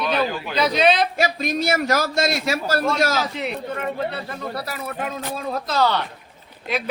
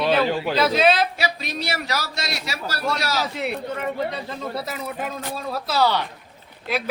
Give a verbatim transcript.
premium જવાબદારી sample મુજબ ચોરાણું પચાસ છન્નું સત્તાણું અઠાણું નવ્વાણું સત્તર એક